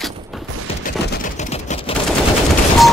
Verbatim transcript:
(no speech)